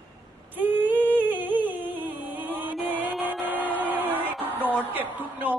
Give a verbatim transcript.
โดนเก็บทุกโน้ต